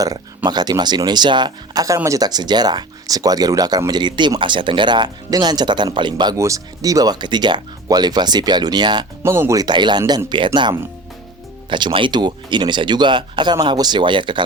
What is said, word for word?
maka timnas Indonesia akan mencetak sejarah. Skuad Garuda akan menjadi tim Asia Tenggara dengan catatan paling bagus di babak ketiga kualifikasi Piala Dunia mengungguli Thailand dan Vietnam. Tak cuma itu, Indonesia juga akan menghapus riwayat kekalahan